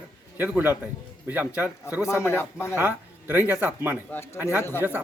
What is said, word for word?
हेच गुंडाळत आहे. म्हणजे आमच्या सर्वसामान्य हा तिरंग्याचा अपमान आहे आणि हा ध्वजाचा